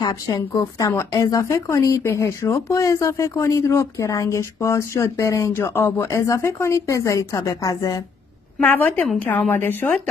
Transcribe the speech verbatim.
کپشن گفتم و اضافه کنید، بهش رب و اضافه کنید، رب که رنگش باز شد برنج و آب و اضافه کنید، بذارید تا بپزه. موادمون که آماده شد